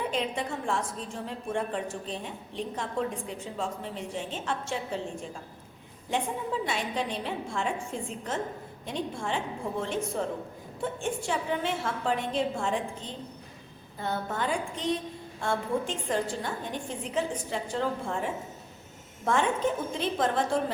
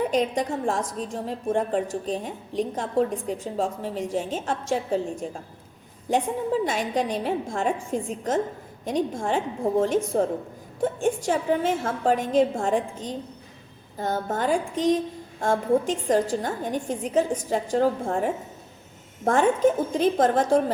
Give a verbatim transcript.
Eight तक हम last video में पूरा कर चुके हैं, लिंक आपको डिस्क्रिप्शन बॉक्स में मिल जाएंगे, आप चेक कर लीजिएगा। लेसन नंबर नाइन का नेम है भारत फिजिकल यानी भारत भौगोलिक स्वरूप। तो इस चैप्टर में हम पढ़ेंगे भारत की भारत की भौतिक संरचना यानी physical structure of Bharat, Bharat के उत्तरी पर्वत और